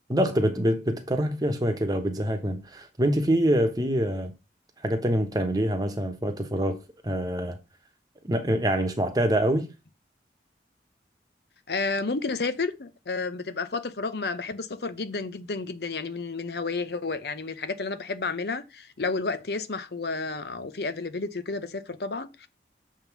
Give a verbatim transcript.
ضغط بت بت بتكرهك فيها شويه كده وبتزهقك منها. طب انت في في حاجات تانية ممكن تعمليها مثلا في وقت فراغ، آه ن- يعني مش معتاده قوي؟ آه، ممكن اسافر. آه، بتبقى في وقت الفراغ، ما بحب السفر جدا جدا جدا، يعني من من هوايه، هو يعني من الحاجات اللي انا بحب اعملها. لو الوقت يسمح و... وفي افيلابيلتي وكده بسافر طبعا.